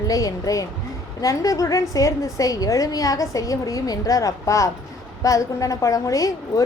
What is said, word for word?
இல்லை என்றேன். நண்பர்களுடன் சேர்ந்து செய், எளிமையாக செய்ய முடியும் என்றார் அப்பா. இப்போ அதுக்குண்டான பழமொழி, ஒரு